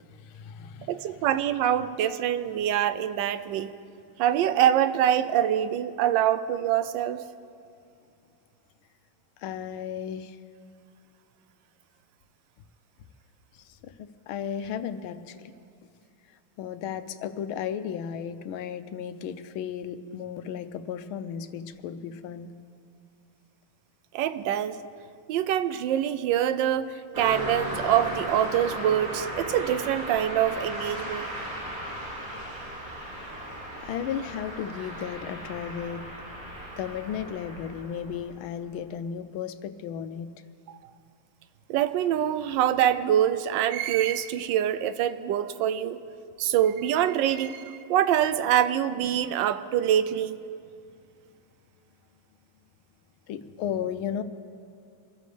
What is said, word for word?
It's funny how different we are in that way. Have you ever tried a reading aloud to yourself? I I haven't actually. Oh, that's a good idea. It might make it feel more like a performance, which could be fun. It does. You can really hear the cadence of the author's words. It's a different kind of engagement. I will have to give that a try with the Midnight Library. Maybe I'll get a new perspective on it. Let me know how that goes. I'm curious to hear if it works for you. So, beyond reading, what else have you been up to lately? Oh, you know,